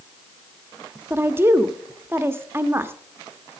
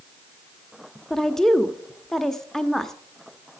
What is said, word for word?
But I do. That is, I must.